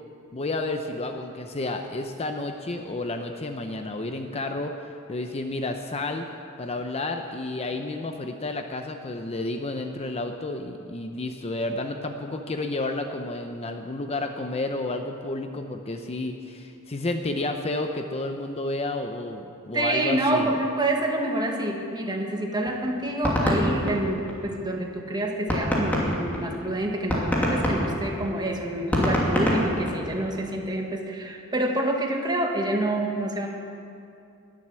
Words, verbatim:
voy a ver si lo hago, aunque sea esta noche o la noche de mañana, voy a ir en carro, le voy a decir, mira, sal para hablar, y ahí mismo afuera de la casa pues le digo dentro del auto y, y listo. De verdad no tampoco quiero llevarla como en algún lugar a comer o algo público, porque sí, sí sentiría feo que todo el mundo vea o, o sí, algo no, así. Puede ser lo mejor así, mira, necesito hablar contigo, ahí en, pues donde tú creas que sea como más prudente, que no esté como eso, en un lugar público, que si ella no se siente bien, pues, pero por lo que yo creo, ella no, no se va